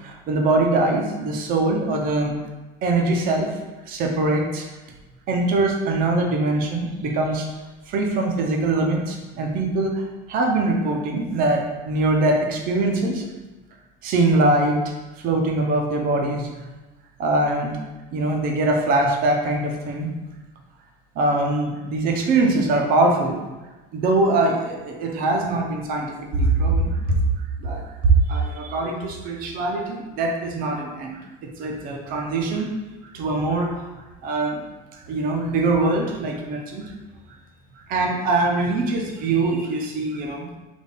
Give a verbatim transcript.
When the body dies, the soul or the energy self separates, enters another dimension, becomes free from physical limits, and people have been reporting that near death experiences, seeing light floating above their bodies, and you know, they get a flashback kind of thing. Um, these experiences are powerful, though uh, it has not been scientifically proven. But uh, you know, according to spirituality, death is not an end. It's it's a transition to a more uh, you know bigger world, like you mentioned. And a religious view, if you see, you know,